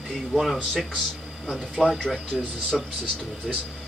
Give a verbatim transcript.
P one oh six, and the flight director is the subsystem of this.